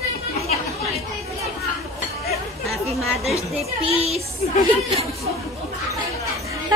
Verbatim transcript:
Happy Mother's Day, peace!